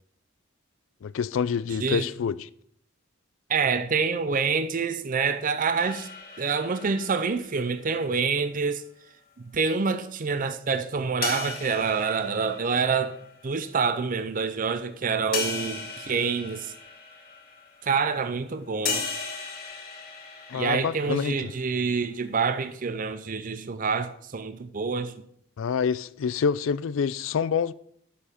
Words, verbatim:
Na questão de, de fast De, food. é, tem o Wendy's, né? tá- As, algumas que a gente só vê em filme. Tem o Wendy's. Tem uma que tinha na cidade que eu morava, que ela, ela, ela, ela era do estado mesmo, da Geórgia, que era o Cane's. Cara, era muito bom. E Ah, aí tem uns bacana, de, então. de, de barbecue, né? Uns de, de churrasco que são muito boas. Ah, esse, esse eu sempre vejo. São bons.